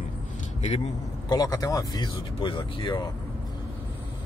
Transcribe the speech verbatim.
Ele coloca até um aviso depois aqui, ó.